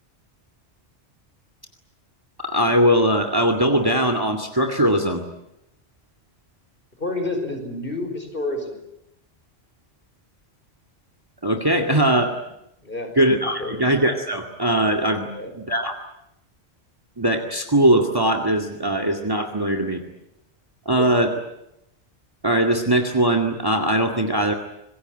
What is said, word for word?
I will. Uh, I will double down on structuralism. According to this, it is new historicism. Okay. Uh, yeah. Good. I guess so. Uh, I've, that, that school of thought is uh, is not familiar to me. Uh, all right. This next one, uh, I don't think either